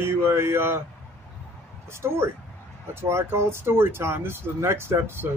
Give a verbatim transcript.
you a, uh, a story. That's why I call it story time. This is the next episode.